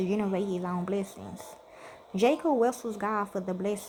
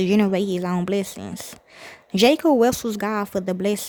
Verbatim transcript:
generate his own blessings. Jacob wept with God for the blessing.